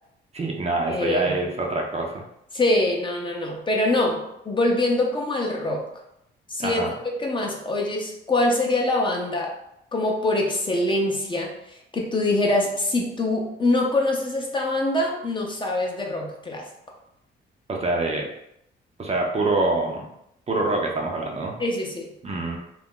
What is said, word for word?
Sí, no, eso ya Eh, es otra cosa. sí, no, no, no, pero no, volviendo como al rock, siendo Ajá. lo que más oyes, ¿cuál sería la banda como por excelencia que tú dijeras, si tú no conoces esta banda, no sabes de rock clásico? O sea, de, o sea, puro, puro rock estamos hablando, Sí, ¿no? sí, sí. Mm.